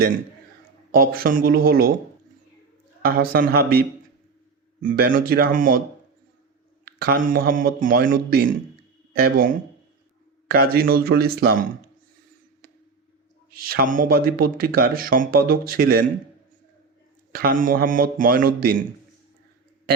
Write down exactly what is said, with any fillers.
দেন অপশনগুলো হলো আহসান হাবিব, বেনজির আহমদ, খান মোহাম্মদ মঈনুদ্দিন এবং কাজী নজরুল ইসলাম। সাম্যবাদী পত্রিকার সম্পাদক ছিলেন খান মোহাম্মদ মঈনুদ্দিন।